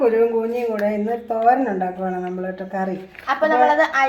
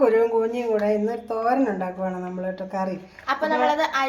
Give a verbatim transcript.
ഒരു കുഞ്ഞും കൂടെ ഇന്ന് തോരൻ ഉണ്ടാക്കുവാണ് നമ്മൾ കറി. അപ്പൊ നമ്മളത്